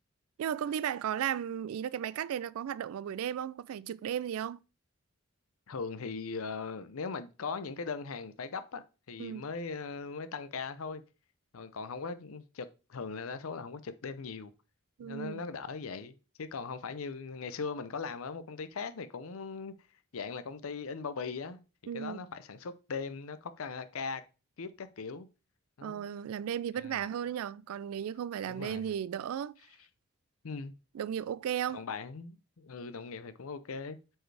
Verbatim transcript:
Nhưng mà công ty bạn có làm, ý là cái máy cắt đấy nó có hoạt động vào buổi đêm không? Có phải trực đêm gì không? Thường thì ờ, nếu mà có những cái đơn hàng phải gấp á, thì Ừ. mới ờ, mới tăng ca thôi, rồi còn không có trực, thường là đa số là không có trực đêm nhiều, cho nó Ừ. nó đỡ vậy. Chứ còn không phải như ngày xưa mình có làm ở một công ty khác thì cũng dạng là công ty in bao bì á, thì cái đó Ừ. nó phải sản xuất đêm, nó có ca, ca kiếp các kiểu đó. Ờ, làm đêm thì vất Ừ, vả hơn đấy nhở. Còn nếu như không phải làm đúng đêm rồi. thì đỡ. Ừ. Đồng nghiệp ok không? Còn bạn, ừ, đồng nghiệp thì cũng ok.